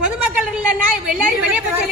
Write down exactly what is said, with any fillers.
பொதுமக்கள் இல்லைன்னா எல்லாரும் வெளியே போய்